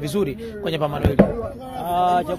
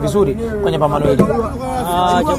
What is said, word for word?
vizuri kwenye pambano hili.